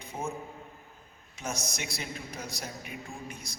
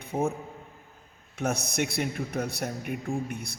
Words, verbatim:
four plus six into twelve, seventy-two d square.